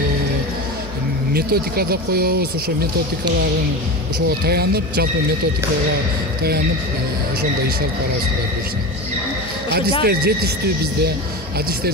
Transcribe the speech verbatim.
методика да коебуз, ошо методикаларын ошого таянып, жалпы методикага таянып, ошондой иш алып барасыздар. Адистер жетиштүү бизде. Адистер